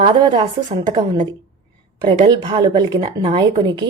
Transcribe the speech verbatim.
మాధవదాసు సంతకం ఉన్నది. ప్రగల్భాలు పలికిన నాయకునికి